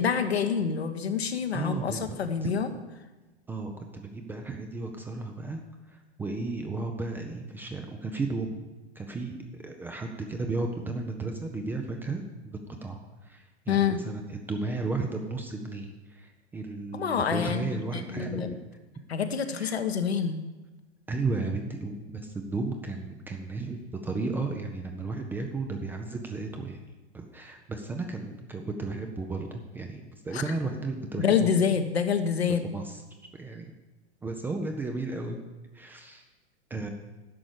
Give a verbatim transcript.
باع جايين له بيمشي معاهم اه قصب كنت فبيبيعوا. اه كنت بجيب بقى الحاجات دي واكسرها بقى، وايه واقعد بقى اقلي في الشارع. وكان في دوم، كان في حد كده بيقعد قدام المدرسة بيبيع فاكهة بالقطعة. يعني امم مثلا الدوماية الواحدة بنص جنيه، ما هو البلحية يعني الواحدة. الحاجات دي كانت رخيصة قوي زمان. ايوه يا بنتي، بس الدوم كان كان ناشف بطريقة، يعني لما الواحد بياكله ده بيعز تلاقيته يعني. بس, بس انا كان كنت بحبه برضه يعني، بس تقريبا انا الوحيد اللي كنت جلد بحبه في ذات، ده جلد في ذات. مصر يعني. بس هو بجد جميل قوي.